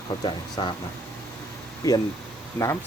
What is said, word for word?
เข้าใจทราบนะเปลี่ยนน้ำ